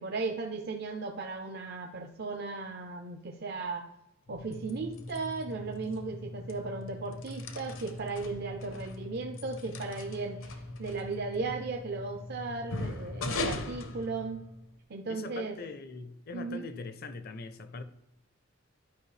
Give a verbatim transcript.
Por ahí están diseñando para una persona que sea oficinista, no es lo mismo que si está haciendo para un deportista, si es para alguien de alto rendimiento, si es para alguien de la vida diaria que lo va a usar, eh, el artículo. Esa Entonces, parte es bastante ujú, interesante también, esa parte.